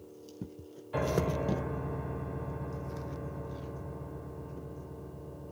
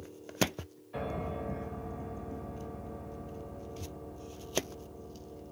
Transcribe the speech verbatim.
(no speech)